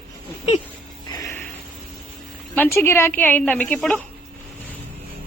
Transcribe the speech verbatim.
మంచి గిరాకీ అయిందా మీకు ఇప్పుడు?